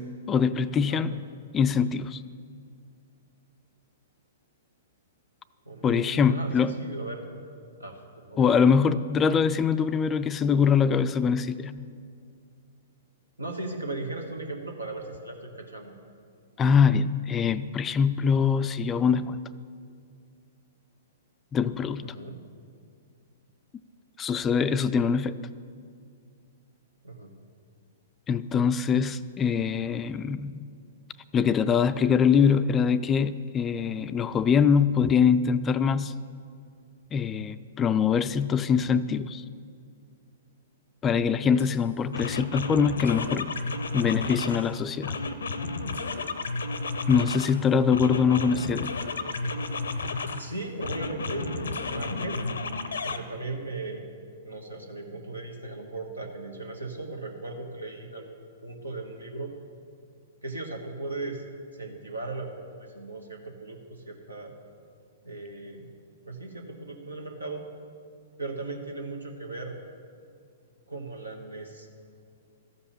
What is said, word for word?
o desprestigian incentivos. Por ejemplo, o a lo mejor trata de decirme tú primero qué se te ocurre en la cabeza con esa idea. Ah, bien. Eh, por ejemplo, si yo hago un descuento de un producto, sucede, eso tiene un efecto. Entonces, eh, lo que trataba de explicar el libro era de que eh, los gobiernos podrían intentar más eh, promover ciertos incentivos para que la gente se comporte de ciertas formas que a lo mejor beneficien a la sociedad. No sé si estarás de acuerdo o no con esa idea.